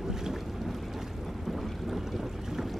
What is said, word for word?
(no speech)